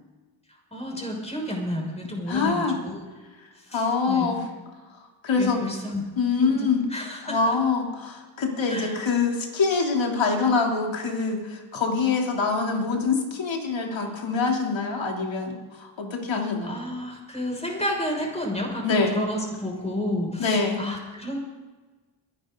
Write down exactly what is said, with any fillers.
아 제가 기억이 안 나요. 그게 좀 오래돼 아. 가지고. 네. 어. 왜 그래서 울상 힌트. 음. 어. 그때 이제 그 스키니진을 발견하고 그 거기에서 나오는 모든 스키니진을 다 구매하셨나요? 아니면 어떻게 하셨나요? 아 그 생각은 했거든요. 가끔 네. 들어가서 보고. 네. 아 그런